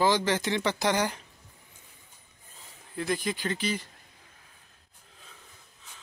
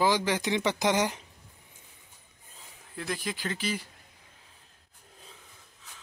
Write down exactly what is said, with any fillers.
बहुत बेहतरीन पत्थर है। ये देखिए खिड़की